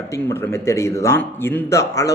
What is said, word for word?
Cutting பண்ணுற method இதுதான். இந்த அளவு